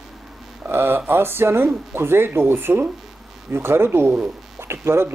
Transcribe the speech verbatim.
Asya'nın kuzey doğusu yukarı doğru kutuplara